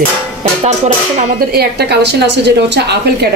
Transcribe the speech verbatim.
তারপরে এখন আমাদের এই একটা কালেকশন আছে যেটা হচ্ছে আপেল ক্যাটালগ।